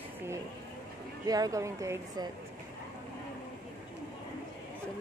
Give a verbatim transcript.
See, we are going to exit.